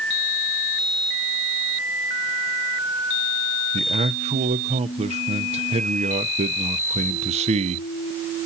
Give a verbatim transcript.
The actual accomplishment Henriot did not claim to see.